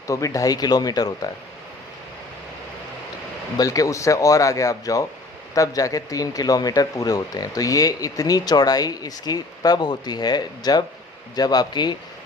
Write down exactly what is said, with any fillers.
तो भी ढाई किलोमीटर होता है, बल्कि उससे और आगे आप जाओ तब जाके तीन किलोमीटर पूरे होते हैं। तो ये इतनी चौड़ाई इसकी तब होती है जब जब आपकी